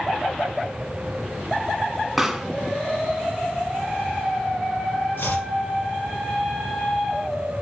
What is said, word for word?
(no speech)